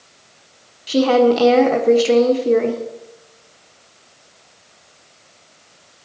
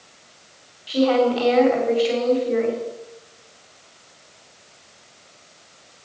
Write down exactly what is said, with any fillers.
She had an air of restraining fury.